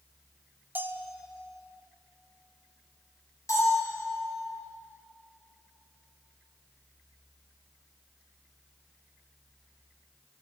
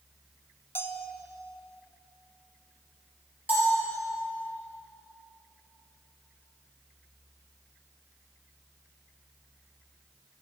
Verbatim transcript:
(no speech)